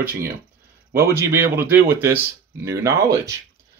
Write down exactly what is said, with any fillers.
coaching you. What would you be able to do with this new knowledge?